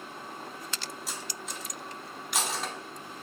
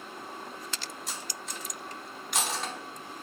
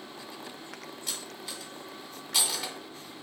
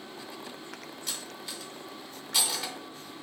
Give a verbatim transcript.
(no speech)